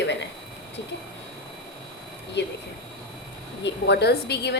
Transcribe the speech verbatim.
Given है, ठीक है। ये देखें, ये बॉर्डर्स भी गिवन